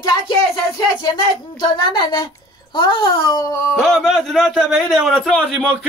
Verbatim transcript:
Čak se sreće, to za mene. Na metri na tebe idemo da tražimo